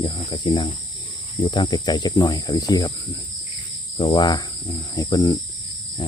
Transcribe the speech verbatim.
เดี๋ยวกระชินังอยู่ทางไกลๆจักหน่อยครับพี่ครับเพื่อว่าให้เพิ่น